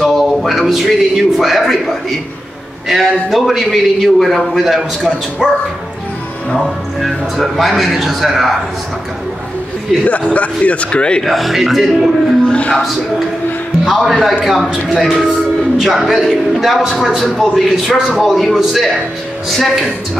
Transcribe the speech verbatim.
So when it was really new for everybody, and nobody really knew whether, whether it was going to work. You know? And uh, my manager said, ah, it's not going to work. Yeah. That's great. Yeah, it did work, absolutely. How did I come to play with Chuck Billy? That was quite simple because first of all, he was there. Second,